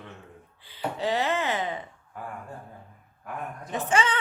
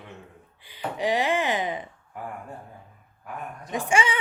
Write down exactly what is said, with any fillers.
에. 아, 네, 네, 아, 하지 마.